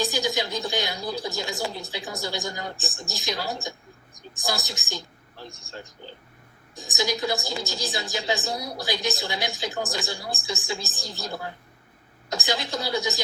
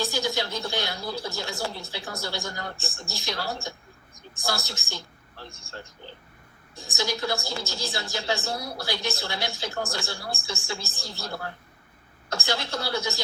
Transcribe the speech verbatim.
essayer de faire vibrer un autre diapason d'une fréquence de résonance différente, sans succès. Ce n'est que lorsqu'il utilise un diapason réglé sur la même fréquence de résonance que celui-ci vibre. Observez comment le deuxième